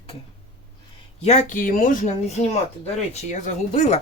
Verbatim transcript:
Як її можна не знімати? До речі, я загубила.